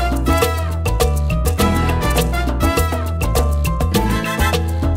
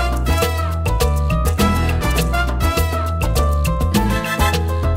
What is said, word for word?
(no speech)